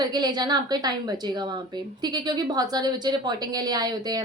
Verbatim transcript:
करके ले जाना, आपका टाइम बचेगा वहाँ पे, ठीक है, क्योंकि बहुत सारे बच्चे रिपोर्टिंग के लिए आए होते हैं,